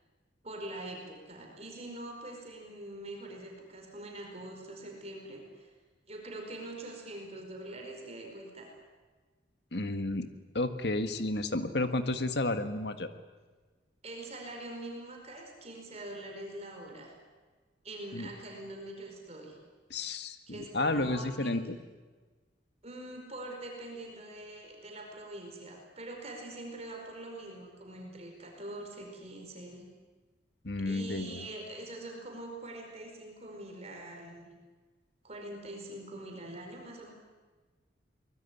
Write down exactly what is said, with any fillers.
por la época. Y si no, pues en mejores épocas como en agosto, septiembre, yo creo que en ochocientos dólares ida y vuelta. Mm, ok, sí, no está mal. Pero ¿cuánto es el salario mínimo allá? El salario mínimo acá es quince dólares la hora, en Mm, acá en donde yo estoy, que sí. es Ah, luego es como de, diferente. mm, por dependiendo de, de la provincia, pero casi siempre va por lo mismo, como entre catorce quince. Mm, veía. Y esos son como cuarenta y cinco mil al, cuarenta y cinco mil al año más o menos.